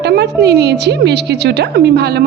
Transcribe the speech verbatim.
একটা মাছ নিয়ে নিয়েছি, বেশ কিছুটা। আমি ভালো